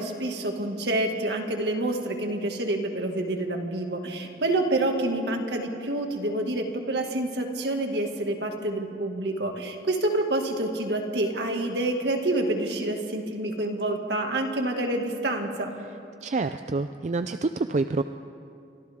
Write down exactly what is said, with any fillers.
Spesso concerti o anche delle mostre che mi piacerebbe però vedere dal vivo. Quello però che mi manca di più, ti devo dire, è proprio la sensazione di essere parte del pubblico. Questo a proposito chiedo a te, hai idee creative per riuscire a sentirmi coinvolta anche magari a distanza? Certo, innanzitutto puoi provare